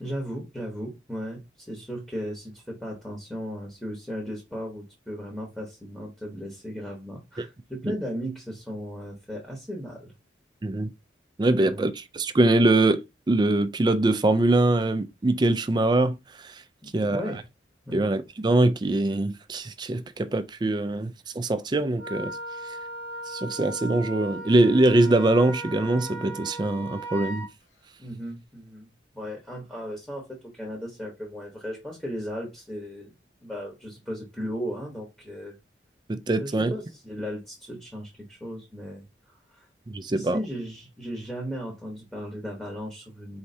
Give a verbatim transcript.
J'avoue, j'avoue, ouais. C'est sûr que si tu fais pas attention, euh, c'est aussi un des sports où tu peux vraiment facilement te blesser gravement. J'ai plein d'amis qui se sont euh, fait assez mal. Mhm. Ouais, ben, y a pas- je sais pas si tu connais le, le pilote de Formule un, euh, Michael Schumacher, qui a, Ouais, qui a eu ouais. un accident et qui, qui, qui a, qui a pas pu euh, s'en sortir. Donc, euh, c'est sûr que c'est assez dangereux. Et les, les risques d'avalanche également, ça peut être aussi un, un problème. Mhm, mhm. Ouais, en- ah, ça en fait au Canada c'est un peu moins vrai. Je pense que les Alpes c'est, bah, je sais pas, c'est plus haut, hein, donc euh, je Peut-être, sais ouais, pas si l'altitude change quelque chose, mais je sais ici pas. j'ai j'ai jamais entendu parler d'avalanche sur une